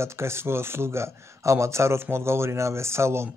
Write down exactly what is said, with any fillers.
Kai svojho sluga. Ama car mu odgovori na Vesalom,